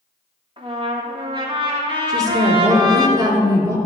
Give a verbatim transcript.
Ci scarabei non cagano i